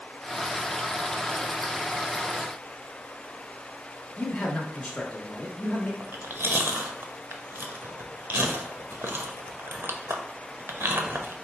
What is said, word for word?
You have not constructed life, you have made it.